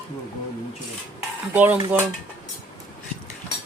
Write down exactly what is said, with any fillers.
গরম গরম